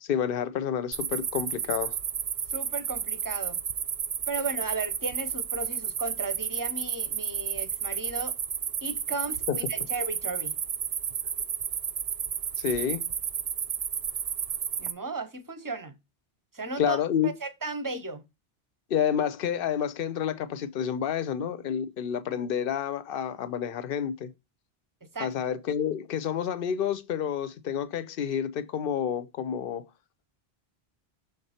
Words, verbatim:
Sí, manejar personal es súper complicado. Súper complicado. Pero bueno, a ver, tiene sus pros y sus contras. Diría mi, mi ex marido, it comes with the territory. Sí. De modo, así funciona. O sea, no claro, todo puede ser tan bello. Y además que, además que dentro de la capacitación va eso, ¿no? El, el aprender a, a, a manejar gente. Exacto. A saber que, que somos amigos, pero si tengo que exigirte como, como,